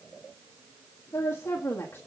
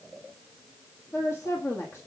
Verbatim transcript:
There are several explanations.